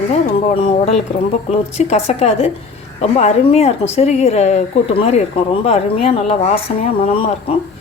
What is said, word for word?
ரொம்ப நம்ம உடலுக்கு ரொம்ப குளிர்ச்சி, கசக்காது, ரொம்ப அருமையாக இருக்கும். சிறுகீரை கூட்டு மாதிரி இருக்கும். ரொம்ப அருமையாக நல்லா வாசனையாக மணமாக இருக்கும்.